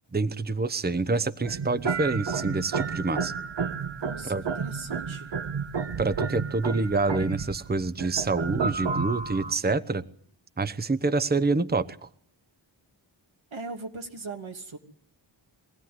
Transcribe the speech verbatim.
dentro de você. Então essa é a principal diferença, assim, desse tipo de massa. Nossa, que interessante. Para tu que é todo ligado aí nessas coisas de saúde, glúten, etcétera, acho que se interessaria no tópico. É, eu vou pesquisar mais sobre.